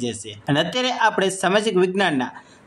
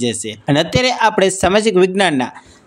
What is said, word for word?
જશે। અને અત્યારે આપણે સામાજિક વિજ્ઞાનના